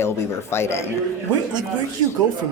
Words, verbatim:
we were fighting. Where, like, where do you go from